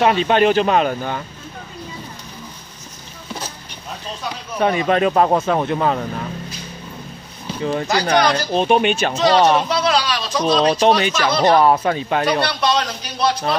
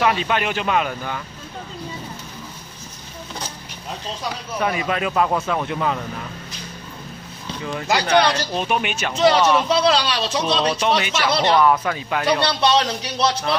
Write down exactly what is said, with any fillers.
上礼拜六就骂人了、啊。上礼拜六八卦山我就骂人了、啊。有人进来，我都没讲话，我都没讲话。上礼拜六。